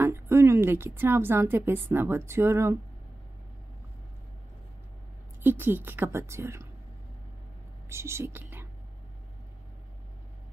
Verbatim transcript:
önümdeki trabzan tepesine batıyorum. iki iki kapatıyorum. Şu şekilde.